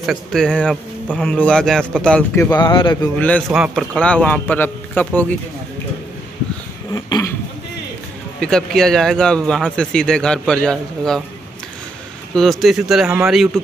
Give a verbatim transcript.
सकते हैं अब हम लोग आ गए अस्पताल के बाहर। अब एम्बुलेंस वहाँ पर खड़ा, वहाँ पर अब पिकअप होगी, पिकअप किया जाएगा। अब वहाँ से सीधे घर पर जाया जाएगा। तो दोस्तों इसी तरह हमारे यूट्यूब